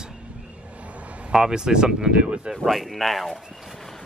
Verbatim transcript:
Obviously something to do with it right now.